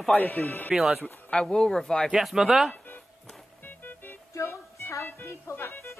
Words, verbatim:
Fire thing. Realise I will revive. Yes, Mother? Don't tell people that